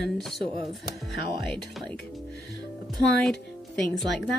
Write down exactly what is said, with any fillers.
and sort of how I'd like applied things like that.